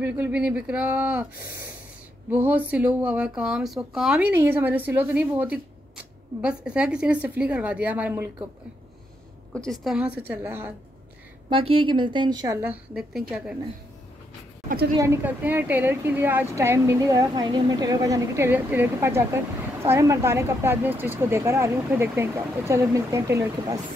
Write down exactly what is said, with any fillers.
बिल्कुल भी नहीं बिक रहा, बहुत स्लो हुआ हुआ है काम इस वक्त। काम ही नहीं है समझ, स्लो तो नहीं, बहुत ही बस ऐसा किसी ने सिफली करवा दिया हमारे मुल्क के ऊपर, कुछ इस तरह से चल रहा है हाल। बाकी ये कि मिलते हैं इंशाल्लाह, देखते हैं क्या करना है। अच्छा तो यानी करते हैं टेलर के लिए, आज टाइम मिल ही गया फाइनली हमें टेलर पर जाने की। टेलर टेलर के पास जाकर सारे मर्दाने कपड़े आदमी स्टिच को देकर आ रही हूँ, फिर देखते हैं क्या। तो चलो मिलते हैं टेलर के पास।